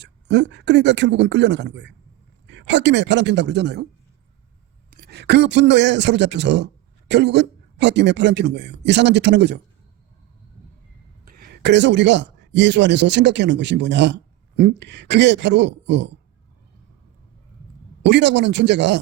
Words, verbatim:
어? 그러니까 결국은 끌려나가는 거예요. 홧김에 바람핀다고 그러잖아요. 그 분노에 사로잡혀서 결국은 홧김에 바람피는 거예요. 이상한 짓 하는 거죠. 그래서 우리가 예수 안에서 생각해야 하는 것이 뭐냐, 응? 그게 바로 어, 우리라고 하는 존재가